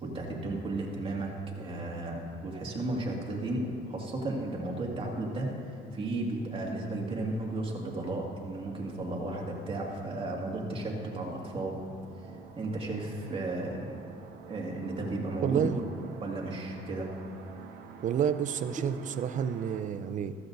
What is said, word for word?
وانت هتديهم كل اهتمامك آه وتحس ان هم مش هيكتفين، خاصه ان موضوع التعدد ده فيه بيبقى نسبه كبيره منه بيوصل لطلاق، ان ممكن يطلقوا واحده بتاع. فموضوع التشتت على الاطفال انت شايف آه آه ان ده بيبقى موجود والله ولا مش كده؟ والله بص انا شايف بصراحة ان يعني